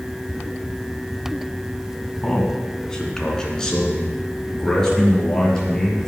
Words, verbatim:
Huh, said Tachi suddenly, grasping the lion's mane